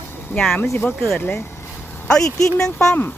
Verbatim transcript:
หญ้ามันสิบ่เกิดเลยเอาอีกกิ่งนึงป้อม